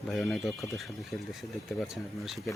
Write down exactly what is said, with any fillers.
ভাই অনেক দক্ষতার সাথে খেলতেছে, দেখতে পাচ্ছেন আপনারা। শিকার